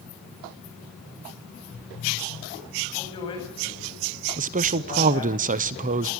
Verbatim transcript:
A special providence, I suppose.